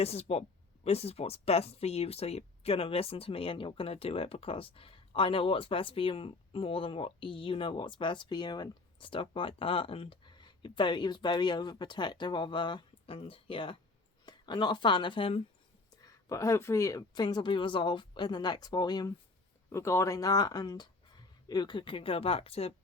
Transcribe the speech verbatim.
this is what this is what's best for you, so you're gonna listen to me and you're gonna do it because I know what's best for you more than what you know what's best for you and stuff like that. And he very he was very overprotective of her, and yeah, I'm not a fan of him, but hopefully things will be resolved in the next volume regarding that, and Uka can go back to